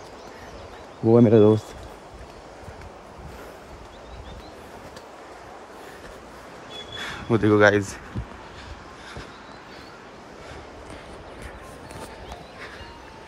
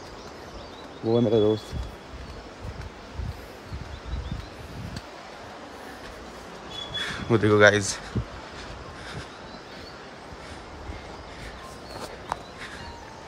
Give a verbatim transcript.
वो है मेरा दोस्त। वो देखो गाइस,